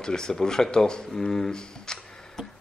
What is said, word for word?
który chce poruszać, to mm,